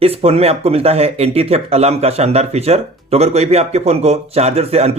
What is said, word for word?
इस फोन में आपको मिलता है एंटी थेफ्ट अलार्म का शानदार फीचर। तो अगर कोई भी आपके फोन को चार्जर से